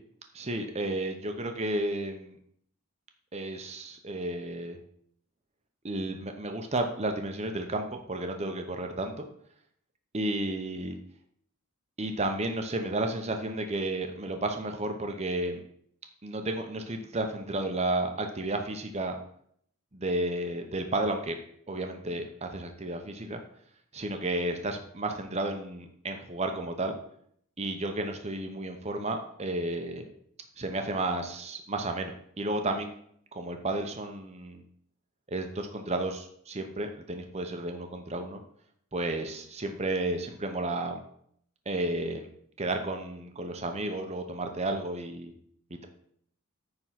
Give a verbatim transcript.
Sí, eh, yo creo que, mm, es, eh, l me me gusta las dimensiones del campo, porque no tengo que correr tanto. Y y también, no sé, me da la sensación de que me lo paso mejor porque no tengo no estoy tan centrado en la actividad física de del pádel, aunque obviamente haces actividad física, sino que estás más centrado en en jugar como tal. Y yo que no estoy muy en forma, eh, se me hace más más ameno. Y luego también, como el pádel son es dos contra dos siempre, el tenis puede ser de uno contra uno, pues siempre siempre mola, eh, quedar con con los amigos, luego tomarte algo y y tal.